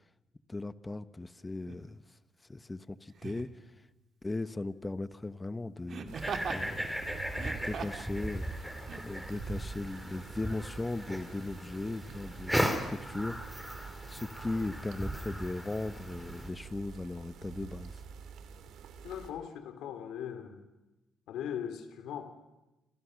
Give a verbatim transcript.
de la part de ces, euh, ces, ces entités et ça nous permettrait vraiment de, de détacher, euh, détacher les émotions de, de l'objet, de la structure, ce qui permettrait de rendre euh, les choses à leur état de base. D'accord, je suis d'accord. Allez, euh, allez, si tu veux.